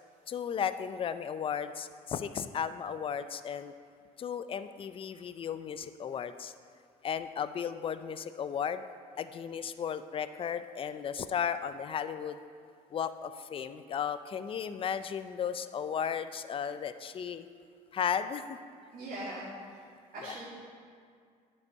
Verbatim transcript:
two Latin Grammy Awards, six Alma Awards, and two M T V Video Music Awards, and a Billboard Music Award, a Guinness World Record, and a star on the Hollywood Walk of Fame. Uh, can you imagine those awards uh, that she had? Yeah, yeah. actually,